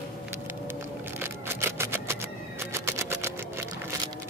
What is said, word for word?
(no speech)